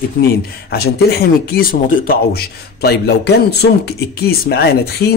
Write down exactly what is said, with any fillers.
اتنين عشان تلحم الكيس وما تقطعوش. طيب لو كان سمك الكيس معانا تخين